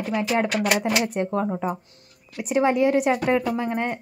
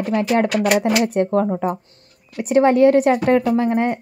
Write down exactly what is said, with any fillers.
മാറ്റി മാറ്റി അടുപ്പം തറ തന്നെ വെച്ചേക്കുവാണ് കേട്ടോ. ഇച്ചിരി വലിയൊരു ചട്ട കിട്ടുമ്പോൾ ഇങ്ങനെ